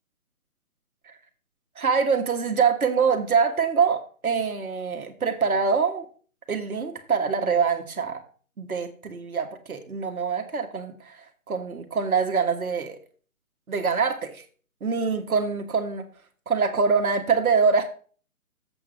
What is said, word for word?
Jairo, entonces ya tengo, ya tengo eh, preparado el link para la revancha de trivia, porque no me voy a quedar con, con, con las ganas de, de ganarte, ni con, con, con la corona de perdedora.